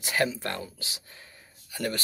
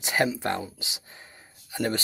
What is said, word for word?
tenth ounce, and there was